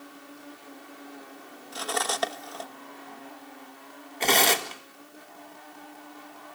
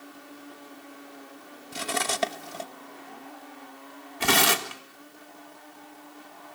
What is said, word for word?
(no speech)